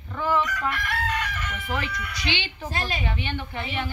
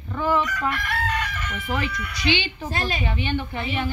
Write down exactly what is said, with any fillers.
ropa, pues hoy Chuchito, porque habiendo que habían